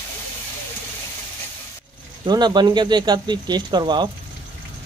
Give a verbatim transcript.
लो ना बन गया तो एक आध पीस टेस्ट करवाओ।